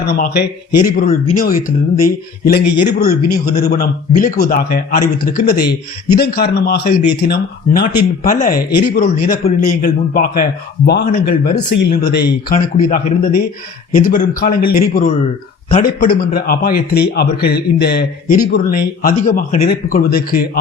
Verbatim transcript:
காரணமாக எரிபொருள் விநியோகத்திலிருந்து இலங்கை எரிபொருள் விநியோக நிறுவனம் விலகுவதாக அறிவித்திருக்கின்றது. இதன் காரணமாக இன்றைய தினம் நாட்டின் பல எரிபொருள் நிரப்பு நிலையங்கள் முன்பாக வாகனங்கள் வரிசையில் நின்றதை காணக்கூடியதாக இருந்தது. எதிர்வரும் காலங்களில் எரிபொருள் தடைப்படும் என்ற அபாயத்திலே அவர்கள் இந்த எரிபொருளை அதிகமாக நிரப்பிக் கொள்வதற்கு